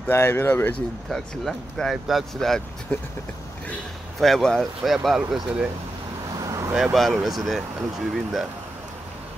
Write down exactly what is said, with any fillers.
Time, you know, we're in taxi, long time, taxi that. Fireball, fireball yesterday. Fireball yesterday. I look through the window.